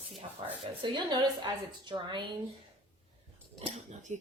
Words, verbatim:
See how far it goes. So you'll notice as it's drying, I don't know if you